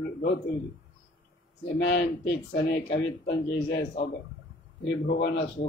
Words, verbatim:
go through semantics అనే కవిత్వం చేసే సభ త్రిభువన